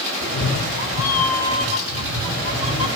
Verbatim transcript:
(no speech)